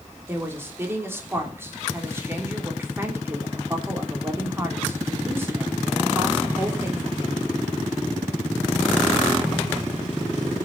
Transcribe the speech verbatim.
There was a spitting of sparks, and the stranger worked frantically at the buckle of the webbing harness, loosing it, and caused the whole thing to